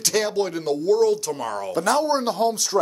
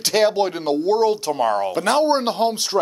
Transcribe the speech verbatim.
tabloid in the world tomorrow. But now we're in the home stretch.